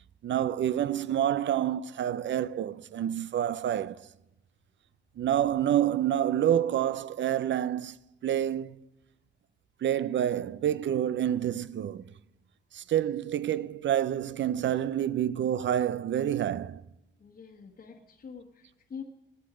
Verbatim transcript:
Now, even small towns have airports and fi- files. Now, no, no, low-cost airlines playing played by a big role in this growth. Still, ticket prices can suddenly be go high, very high. Yes, that's true.